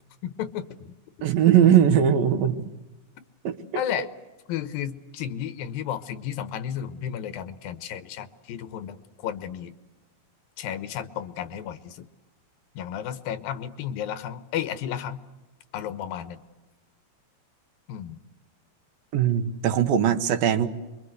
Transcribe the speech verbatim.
นั่นแหละคือคือสิ่งที่อย่างที่บอกสิ่งที่สำคัญที่สุดของพี่มันเลยกลายเป็นการแชร์วิชั่นที่ทุกคนควรจะมีแชร์วิชั่นตรงกันให้บ่อยที่สุดอย่างน้อยก็สแตนด์อัพมิทติ้งเดือนละครั้งเอ้ยอาทิตย์ละครั้งอารมณ์ประมาณนั้นอืมอืมแต่ของผมอะสแตน